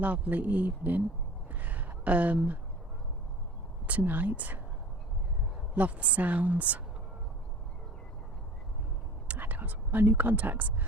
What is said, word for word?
lovely evening um, tonight. Love the sounds. And I got my new contacts.